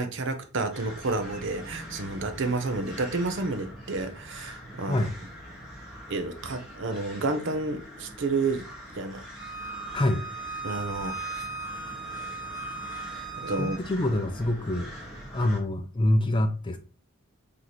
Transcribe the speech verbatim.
キャラクターとのコラボでその伊達政宗伊達政宗ってあの、はい、いやかあの元旦してるじゃない。はい。あの東北地方ではすごくあの人気があって